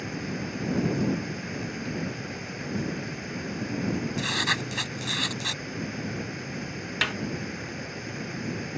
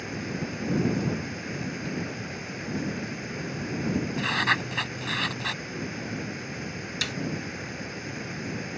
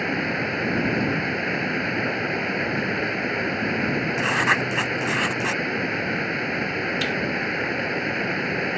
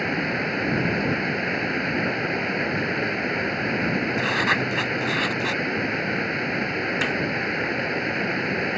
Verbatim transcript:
(no speech)